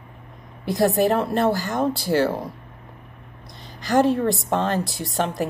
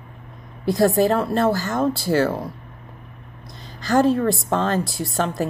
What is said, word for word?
because they don't know how to. How do you respond to something